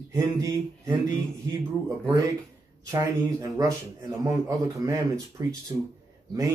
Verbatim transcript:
Hindi, Hindi, Hebrew, Hebrew Hebraic, Chinese, and Russian, and among other commandments preached to